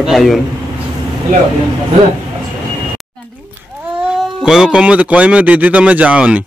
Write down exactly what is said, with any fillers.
Ayun. कोई को कम कोई में दीदी तो मैं जाओ नहीं